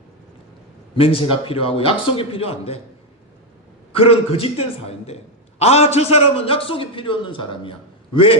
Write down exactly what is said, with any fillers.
맹세가 필요하고 약속이 필요한데 그런 거짓된 사회인데 아, 저 사람은 약속이 필요 없는 사람이야. 왜?